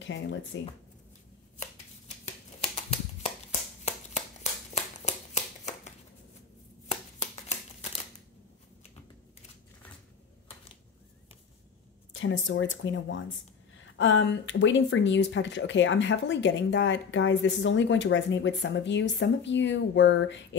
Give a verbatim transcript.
Okay, let's see. Ten of Swords, Queen of Wands. Um, waiting for news package. Okay, I'm heavily getting that, guys. This is only going to resonate with some of you. Some of you were